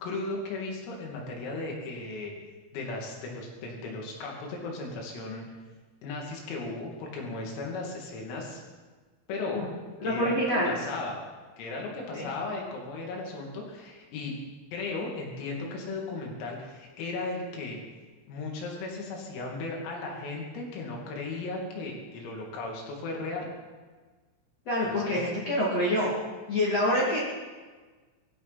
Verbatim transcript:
crudo que he visto en materia de, eh, de, las, de, los, de, de los campos de concentración nazis que hubo, porque muestran las escenas, pero ¿qué era lo que pasaba? ¿Qué era lo que pasaba y cómo era el asunto? Y creo, entiendo que ese documental era el que muchas veces hacían ver a la gente que no creía que el holocausto fue real. Claro, porque hay gente que no creyó. Y es la hora que